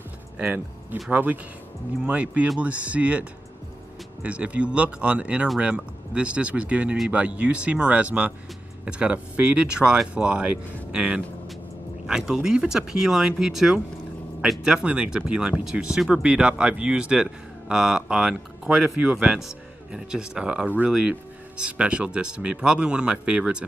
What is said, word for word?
and you probably, you might be able to see it, is if you look on the inner rim, this disc was given to me by U C Maresma. It's got a faded tri-fly, and I believe it's a P-Line P two. I definitely think it's a P-Line P two. Super beat up. I've used it uh, on quite a few events, and it's just a, a really special disc to me. Probably one of my favorites.